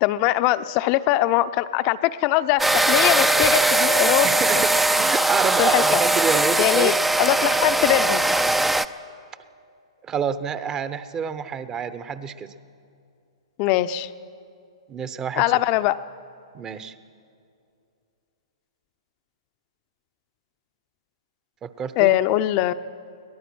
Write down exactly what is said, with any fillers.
طب ما ما السحلفه ما كان على فكره كان قصدي على السحليه بس اعرف يعني انا اتلخبطت بينهم. خلاص هنحسبها محايده عادي محدش كسب. ماشي لسه واحد قلب انا بقى. ماشي فكرت آه نقول